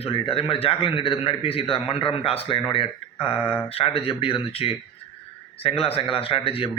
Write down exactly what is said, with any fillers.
சொல்லிட்டு. அதே மாதிரி ஜாக்லின் கிட்ட இதுக்கு முன்னாடி பேசிட்டு மன்றம் டாஸ்கில் என்னுடைய ஸ்ட்ராட்டஜி எப்படி இருந்துச்சு, செங்கலா செங்கலா ஸ்ட்ராட்டஜி எப்படி